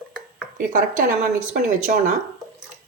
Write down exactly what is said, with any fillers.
இப்படி கரெக்டாக நம்ம மிக்ஸ் பண்ணி வச்சோன்னா